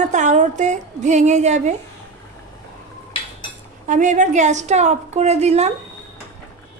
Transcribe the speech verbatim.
তাওয়াতে ভেঙে যাবে। আমি এবার গ্যাসটা অফ করে দিলাম।